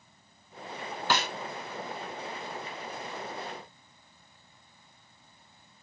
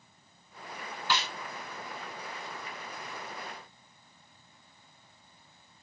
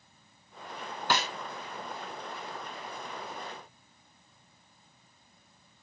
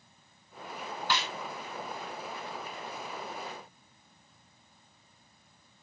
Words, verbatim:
(no speech)